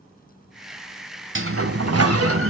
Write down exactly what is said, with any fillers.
(no speech)